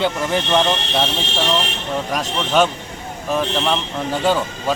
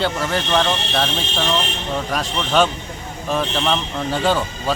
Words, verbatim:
પ્રવેશદ્વારો, ધાર્મિક સ્થળો, transport hub, તમામ નગરો